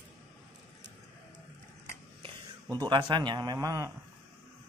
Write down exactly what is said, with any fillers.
Untuk rasanya memang